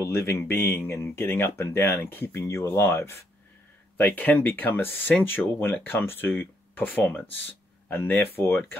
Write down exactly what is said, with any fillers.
living being and getting up and down and keeping you alive. They can become essential when it comes to performance, and therefore it